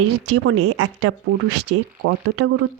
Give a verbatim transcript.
নারীর জীবনে একটা পুরুষ যে কতটা গুরুত্ব